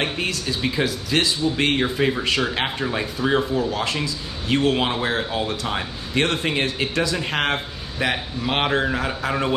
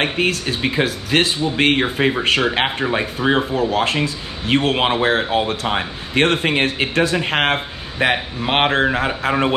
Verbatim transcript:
like these is because this will be your favorite shirt after like three or four washings. You will want to wear it all the time. The other thing is it doesn't have that modern, I don't know what